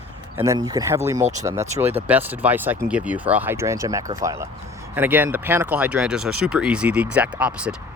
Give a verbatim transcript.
and then you can heavily mulch them. That's really the best advice I can give you for a hydrangea macrophylla. And again, the panicle hydrangeas are super easy, the exact opposite